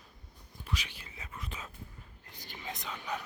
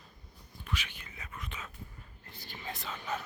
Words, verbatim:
Bu şekilde burada eski mezarlar